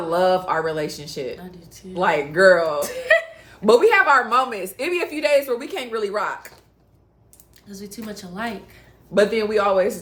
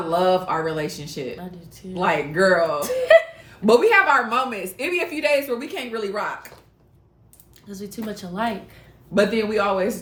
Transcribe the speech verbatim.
love our relationship. I do too. Like, girl. But we have our moments. It'll be a few days where we can't really rock. Because we're too much alike. But then we always